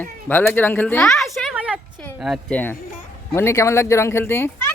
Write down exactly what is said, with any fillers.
ভালো লাগছে রং খেলতে? হ্যাঁ সেই মজা হচ্ছে। আচ্ছা মুন্নি কেমন লাগছে রং খেলতে?